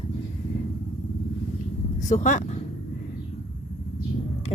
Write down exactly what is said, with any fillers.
Suha.